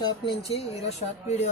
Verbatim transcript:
shop నుంచి ఈరోజు short video